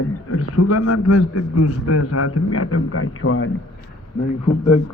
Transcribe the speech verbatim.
እርሱ በመንፈስ ቅዱስ በእሳትም ያጠምቃችኋል። መንፈስ